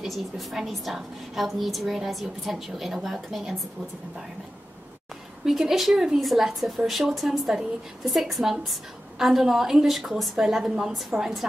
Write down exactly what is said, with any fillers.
With friendly staff, helping you to realise your potential in a welcoming and supportive environment. We can issue a visa letter for a short-term study for six months and on our English course for eleven months for our international